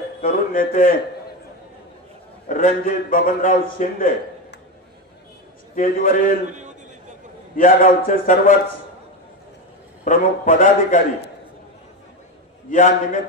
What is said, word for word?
तरुण नेते रणजित बबनराव शिंदे, स्टेजवरील या गावचे सर्वच प्रमुख पदाधिकारी या निमित्त